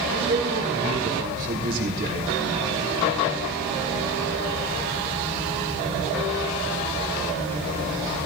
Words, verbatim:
So busy a day.